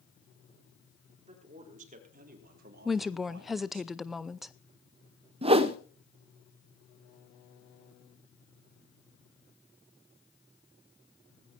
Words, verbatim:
Winterbourne hesitated a moment.